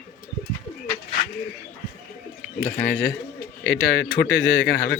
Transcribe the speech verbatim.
দেখেন এই যে এটা ঠোঁটে যে এখানে হালকা